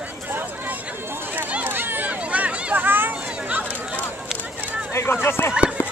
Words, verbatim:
There you go, Justin.